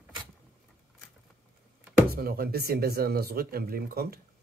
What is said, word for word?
Dass man auch ein bisschen besser an das Rückemblem kommt.